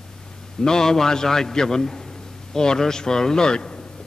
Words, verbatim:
nor was I given orders for alert